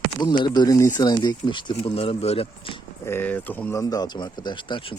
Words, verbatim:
Bunları böyle Nisan ayında ekmiştim. Bunların böyle e, tohumlarını da alacağım arkadaşlar. Çünkü